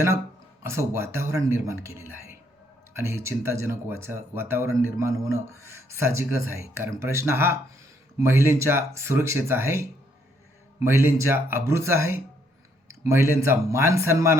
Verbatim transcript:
जनक असं वातावरण निर्माण केलेलं आहे आणि हे चिंताजनक वाचा वातावरण निर्माण होणं साहजिकच आहे. कारण प्रश्न हा महिलांच्या सुरक्षेचा आहे, महिलांच्या अब्रूचा आहे, महिलांचा मान सन्मान